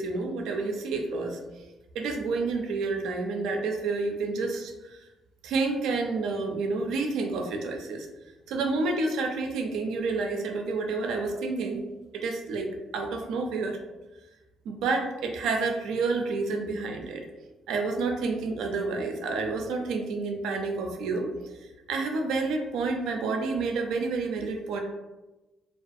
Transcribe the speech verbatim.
you know, whatever you see across, it is going in real time, and that is where you can just think and uh, you know, rethink of your choices. So the moment you start rethinking, you realize that okay, whatever I was thinking, it is like out of nowhere, but it has a real reason behind it. I was not thinking otherwise. I was not thinking in panic or fear. I have a valid point. My body made a very, very valid point